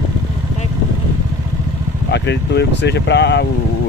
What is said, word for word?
Acredito eu que seja para o